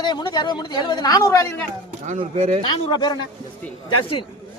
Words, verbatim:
முன்னூத்தி அறுபது முன்னூத்தி எழுபது நானூறு நானூறு பேரு நானூறு பேரு ஜஸ்டின்